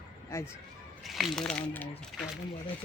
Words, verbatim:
આજ અંદર આવવાનું છે.